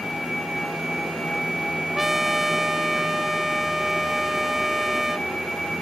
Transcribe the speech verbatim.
(no speech)